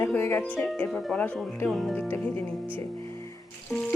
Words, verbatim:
হয়ে গেছে, এরপর পলাশ উল্টে অন্য দিকটা ভেজে নিচ্ছে।